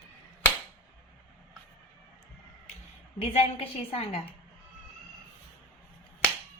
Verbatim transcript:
Design कशी सांगा.